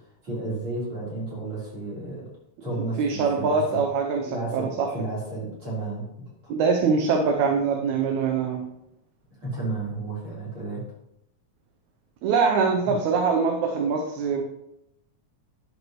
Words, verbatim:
في الزيت بعدين تغمس في تغمس في في شربات او العسل. حاجة في مسكرة، العسل في صح؟ العسل تمام. ده اسمه مشبك عندنا بنعمله هنا. تمام هو فعلا كذلك. لا احنا عندنا بصراحة المطبخ المصري